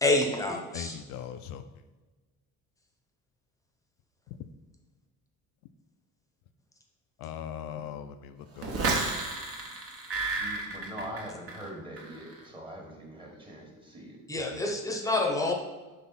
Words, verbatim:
Eighty dollars. Eighty dollars. Okay. Uh, let me look up. No, I haven't heard that yet, so I haven't even had a chance to see it. Yeah, it's it's not a long.